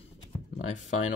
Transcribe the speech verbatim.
my final